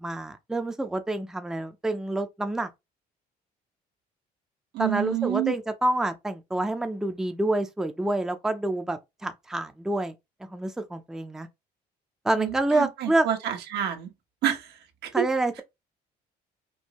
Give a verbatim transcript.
มาเริ่มรู้สึกว่าตัวเองทำอะไรแล้วตัวเองลดน้ำหนักตอือนนั้นรู้สึกว่าตัวเองมจะต้องอะแต่งตัวให้มันดูดีด้วยสวยด้วยแล้วก็ดูแบบฉะฉานด้วยในความรู้สึกของตัวเองนะตอนนั้นก็เลืการอกเลือกแต่งตัวฉะฉาน เขาเรียกอะไร